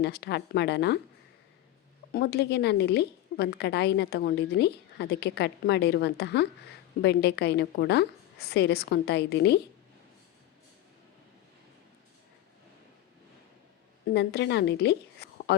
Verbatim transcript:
Start ಮಾಡೋಣ. ಮೊದಲಿಗೆ ನಾನಿಲ್ಲಿ ಒಂದು ಕಡಾಯಿನ ತಗೊಂಡಿದ್ದೀನಿ. ಅದಕ್ಕೆ ಕಟ್ ಮಾಡಿರುವಂತಹ ಬೆಂಡೆಕಾಯಿನೂ ಕೂಡ ಸೇರಿಸ್ಕೊತಾ ಇದ್ದೀನಿ. ನಂತರ ನಾನಿಲ್ಲಿ